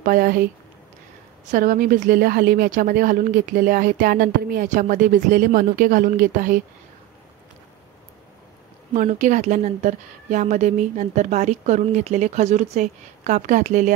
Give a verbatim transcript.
पाय आहे. सर्व मी भिजलेले हलीम याच्यामध्ये घालून घेतलेले आहे. त्यानंतर मी याच्यामध्ये भिजलेले मनुके घालून घेत आहे. मनुके घातल्यानंतर यामध्ये मी नंतर बारीक करून घेतलेले खजूरचे काप घातलेले